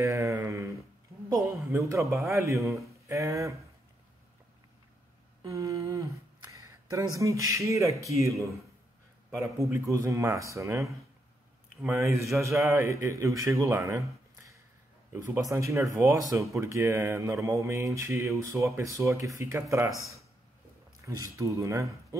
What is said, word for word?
É, bom, meu trabalho é hum, transmitir aquilo para públicos em massa, né? Mas já já eu chego lá, né? Eu sou bastante nervoso porque normalmente eu sou a pessoa que fica atrás de tudo, né?